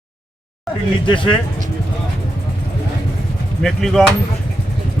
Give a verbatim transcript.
নির্দেশে মেখলিগঞ্জ